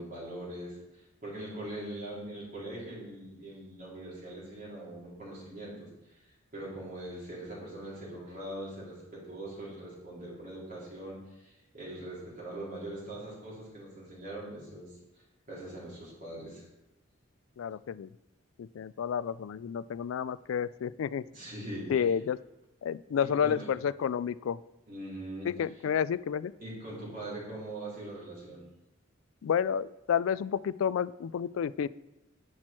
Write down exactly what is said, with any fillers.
valores, porque en el cole- en la- en el colegio y, y en la universidad le enseñan a uno conocimientos, pero como el ser esa persona, el ser honrado, el ser respetuoso, el responder con educación, el respetar a los mayores, todas esas cosas que nos enseñaron, eso es gracias a nuestros padres. Claro que sí. Sí, tienen toda la razón. Aquí no tengo nada más que decir. Sí, Sí. ellos, eh, no Y solo el con esfuerzo tu, económico. Sí, mm, ¿qué, qué me iba a decir? ¿Qué me iba a decir? y con tu padre, ¿cómo ha sido la relación? Bueno, tal vez un poquito más, un poquito difícil.